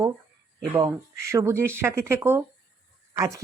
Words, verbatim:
এবং সবুজের সাথে থেকো। আজকে